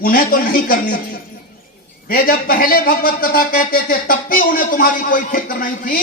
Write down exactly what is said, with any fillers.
उन्हें तो नहीं करनी थी। वे जब पहले भगवत कथा कहते थे तब भी उन्हें तुम्हारी कोई फिक्र नहीं थी।